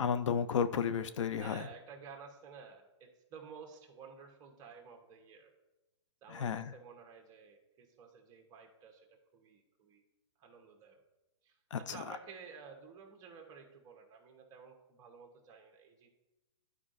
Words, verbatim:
আনন্দমুখর পরিবেশ তৈরি হ্যাঁ, হয়। একটা গান আছে না? "It's the most wonderful time of the year." তো আমার হ্যাঁ, কাছে মনে হয় যে ক্রিসমাসের যে ভাইবটা সেটা খুবই, খুবই আনন্দদায়ক। আচ্ছা আচ্ছা। আমাকে আ দুর্গাপূজার ব্যাপারে একটু বলেন। আমি না তেমন খুব ভালো মতো জানি না। এই যে